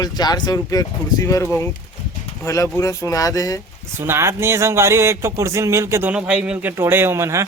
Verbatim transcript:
चार सौ रुपया कुर्सी पर बहुत भला बुरा सुना दे है। सुनात नहीं है संगवारी, एक तो कुर्सी मिल के दोनों भाई मिल के तोड़े हो मन। हाँ